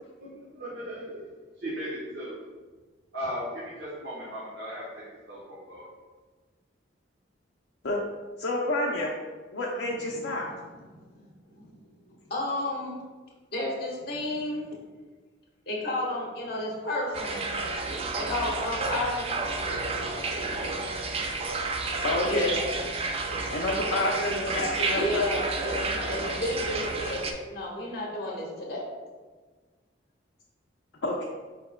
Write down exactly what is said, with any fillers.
She meant it too. Uh, give me just a moment, Mama. I have to take this telephone call. So, so Rania, what made you stop? Um, there's this thing, they call them, you know, this person, they call them oh, yes. And no, we're not doing this today. Okay.